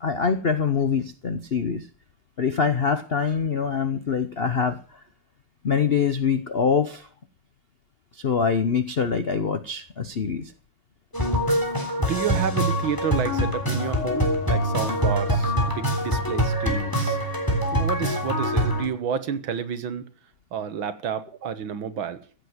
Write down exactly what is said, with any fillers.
I, I prefer movies than series. But if I have time, you know, I'm like I have many days week off, so I make sure like I watch a series. Do you have any theater like setup in your home, like sound bars, big display screens? What is what is it? Do you watch in television or laptop or in a mobile?